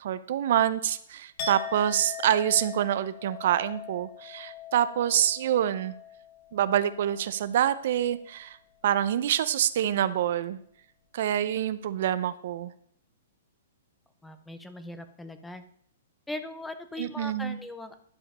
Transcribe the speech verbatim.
For two months, tapos ayusin ko na ulit yung kain ko. Tapos yun, babalik ulit siya sa dati, parang hindi siya sustainable. Kaya yun yung problema ko. Oo nga, medyo mahirap talaga. Pero ano ba yung mga Mm. karaniwang